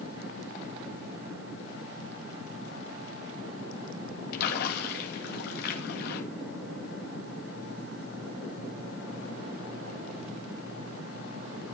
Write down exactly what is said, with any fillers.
(no speech)